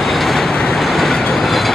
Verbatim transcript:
(no speech)